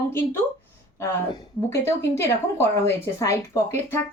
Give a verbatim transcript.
কিন্তু বুকেতেও কিন্তু এরকম করা হয়েছে, সাইড পকেট থাকছে।